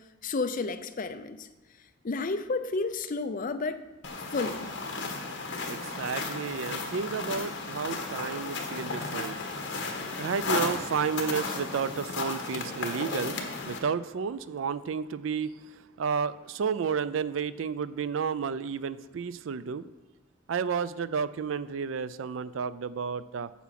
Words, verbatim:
social experiments. Life would feel slower but fuller. Exactly, yes. Think about how time would feel different. Right now, five minutes without the phone feels illegal. Without phones, wanting to be uh, so more and then waiting would be normal, even peaceful too. I watched a documentary where someone talked about uh,